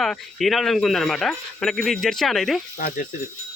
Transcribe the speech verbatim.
ఈనాడు అనుకుందనమాట. మనకి ఇది జెర్సీ అన్న, ఇది జెర్సీ